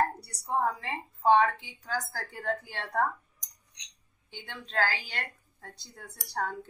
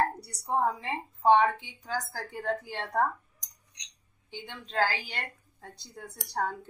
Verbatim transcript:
जिसको हमने फाड़ के क्रश करके रख लिया था, एकदम ड्राई है, अच्छी तरह से छान के